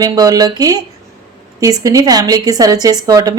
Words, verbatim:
బౌల్లోకి తీసుకుని ఫ్యామిలీకి సర్వ్ చేసుకోవటమే.